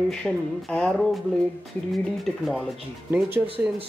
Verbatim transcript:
Aero Blade three D technology. Nature से